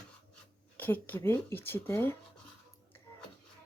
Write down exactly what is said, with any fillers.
kek gibi, içi de